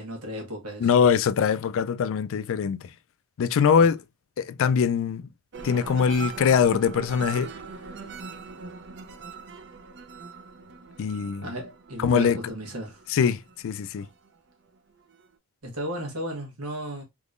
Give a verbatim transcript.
en otra época, sí. No, es otra época totalmente diferente. De hecho, uno eh, también tiene como el creador de personaje y Ah, y lo como puedes le... customizar. Sí, sí, sí, sí. Está bueno, está bueno. No.